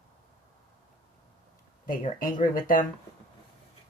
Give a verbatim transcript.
that you're angry with them.